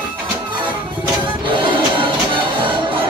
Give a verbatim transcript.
(no speech)